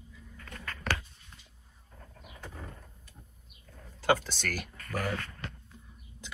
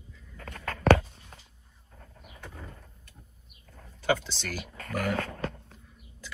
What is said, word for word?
Tough to see, but